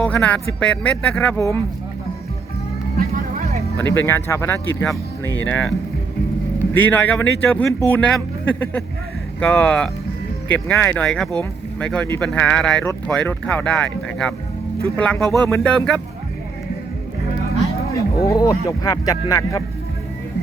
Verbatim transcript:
ขนาดสิบแปดเมตรนะครับผมวันนี้เป็นงานชาปนกิจครับนี่นะดีหน่อยครับวันนี้เจอพื้นปูนนะครับ ก็เก็บง่ายหน่อยครับผมไม่ค่อยมีปัญหาอะไรรถถอยรถเข้าได้นะครับชุดพลังพาวเวอร์เหมือนเดิมครับโอ้เจ้าภาพจัดหนักครับ